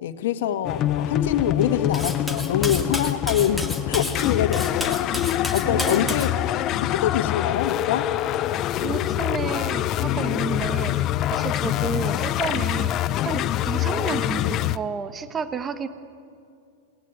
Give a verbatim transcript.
예 그래서 한지는 오래되진 않았어요. 너무 사랑할 취미가 돼서. 어떤 언제 하고 계시나요? 요즘에 하고 있는데 사실 저도 예전에 한 이삼 년 전부터 시작을 하게